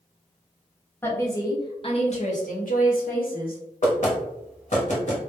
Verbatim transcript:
But busy, uninteresting, joyous faces.